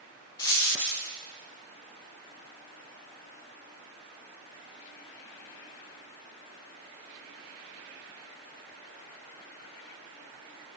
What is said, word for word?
(no speech)